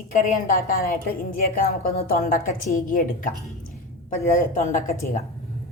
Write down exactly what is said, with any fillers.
കറി ഉണ്ടാക്കാനായിട്ട് ഇഞ്ചിയൊക്കെ നമുക്കൊന്ന് തൊണ്ടക്ക ചീകിയെടുക്കാം. അപ്പോൾ ഇത് തൊണ്ടക്ക ചീകാം.